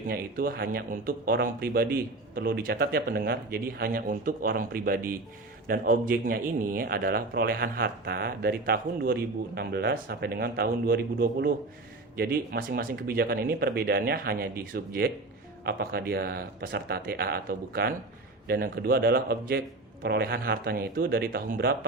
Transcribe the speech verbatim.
itu hanya untuk orang pribadi. Perlu dicatat ya pendengar, jadi hanya untuk orang pribadi. Dan objeknya ini adalah perolehan harta dari tahun dua ribu enam belas sampai dengan tahun dua ribu dua puluh. Jadi masing-masing kebijakan ini perbedaannya hanya di subjek, apakah dia peserta T A atau bukan. Dan yang kedua adalah objek, perolehan hartanya itu dari tahun berapa.